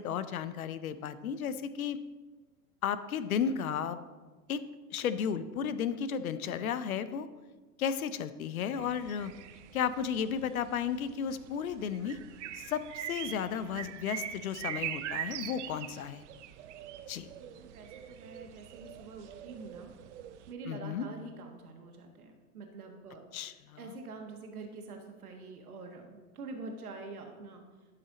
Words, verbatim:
और जानकारी दे पातीं जैसे कि आपके दिन का एक शेड्यूल, पूरे दिन की जो दिनचर्या है वो कैसे चलती है? और क्या आप मुझे ये भी बता पाएँगे कि उस पूरे दिन में सबसे ज़्यादा वस व्यस्त जो समय होता है वो कौन-सा है? जी। वैसे तो मैं जैसे ही सुबह उठती हूँ ना, मेरे हुँ, हुँ। लगातार ही काम चालू हो जाते हैं। मतलब अ, अच्छा। ऐसे काम जैसे घर की साफ-सफाई और थोड़ी बहुत चाय या अपना